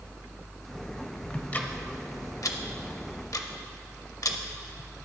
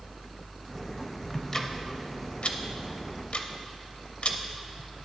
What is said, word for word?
(no speech)